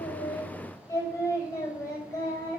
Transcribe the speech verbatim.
(no speech)